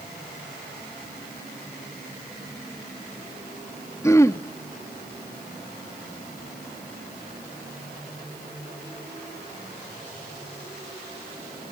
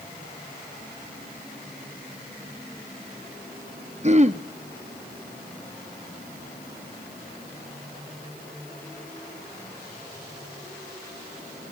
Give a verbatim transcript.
(no speech)